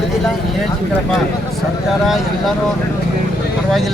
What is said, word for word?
ಸರ್ಕಾರ ಎಲ್ಲರೂ ಪರವಾಗಿಲ್ಲ.